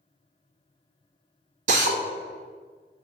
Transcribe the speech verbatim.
(no speech)